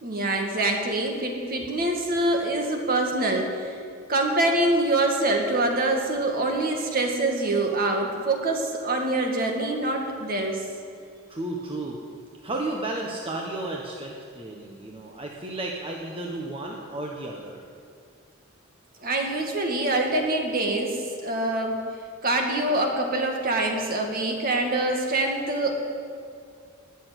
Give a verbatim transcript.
Yeah, exactly. Fit- fitness uh, is personal. Comparing yourself to others uh, only stresses you out. Focus on your journey, not theirs. True, true. How do you balance cardio and strength training? You know, I feel like I either do one or the other. I usually alternate days, um, cardio a couple of times a week, and uh, strength